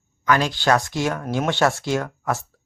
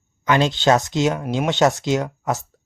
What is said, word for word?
अनेक शासकीय, निमशासकीय अस